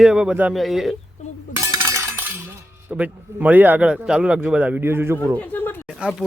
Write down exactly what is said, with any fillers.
હવે બધા અમે એ તો ભાઈ મળીએ આગળ, ચાલુ રાખજો બધા વિડીયો જોજો પૂરો. આ